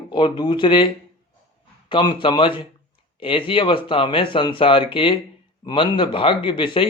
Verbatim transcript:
और दूसरे कम समझ, ऐसी अवस्था में संसार के मंद भाग्य विषय